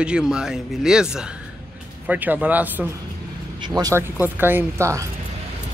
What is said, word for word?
de maio, beleza? Forte abraço. Deixa eu mostrar aqui quanto K M tá.